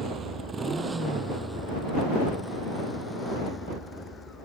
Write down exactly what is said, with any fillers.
(no speech)